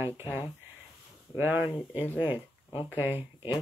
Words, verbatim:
Okay. Where is it? Okay.